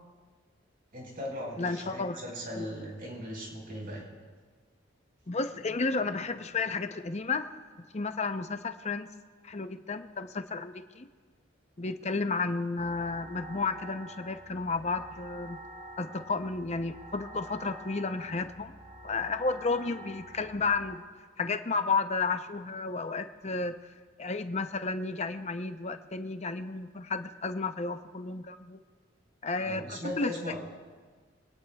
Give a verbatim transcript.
انت طيب لو لا ان شاء هترشحي لي الله. مسلسل انجلش ممكن يبقى ايه؟ بص انجلش انا بحب شويه الحاجات القديمه. في مثلا مسلسل فريندز حلو جدا، ده مسلسل امريكي بيتكلم عن آه، مجموعه كده من شباب كانوا مع بعض، آه، اصدقاء من يعني فضلوا فتره طويله من حياتهم. آه، هو درامي وبيتكلم بقى عن حاجات مع بعض عاشوها، واوقات آه، عيد مثلا يجي عليهم عيد، وقت تاني يجي عليهم يكون حد في ازمه فيقفوا كلهم جنبه. آه، انا قصته سمعت لذيذه. اسمه